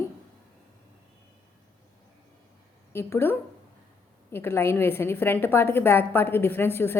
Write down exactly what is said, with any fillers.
ఇప్పుడు ఇక్కడ line వేసండి. Front పార్ట్కి బ్యాక్ పార్ట్కి డిఫరెన్స్ చూసారు.